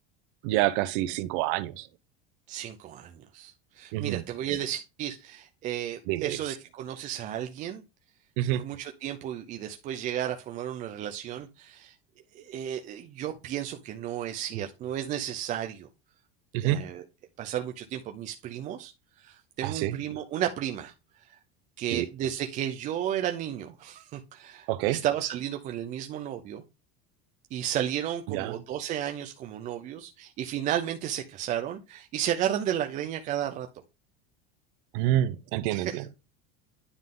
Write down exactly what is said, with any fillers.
Ya casi cinco años. cinco años. Mira, Ujú. te voy a decir, eh, Dime, eso dime. de que conoces a alguien por Ujú. mucho tiempo y y después llegar a formar una relación, eh, yo pienso que no es cierto, no es necesario, Ujú. eh, pasar mucho tiempo. Mis primos, ¿Ah, tengo un sí? primo una prima que Sí. desde que yo era niño Okey. estaba saliendo con el mismo novio y salieron como Ya. doce años como novios y finalmente se casaron y se agarran de la greña cada rato. Mm, entiendo, entiendo.